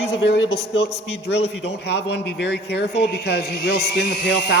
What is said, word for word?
Use a variable speed drill. If you don't have one, be very careful because you will spin the pail fast.